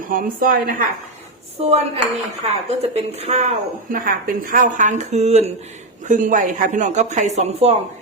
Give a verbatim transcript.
หอมซอยนะคะส่วนอันนี้ค่ะก็จะเป็นข้าวนะคะเป็นข้าวค้างคืนพึงไหวค่ะพี่น้องกับไข่สองฟอง